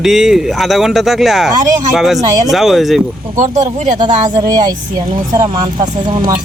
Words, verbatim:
D আধা ঘন্টা থাকলে বাবা যাও হয়ে যাইব গরদর বুইরা দাদা আজ রয়ে আইছি আমি সারা মান কাছে যেমন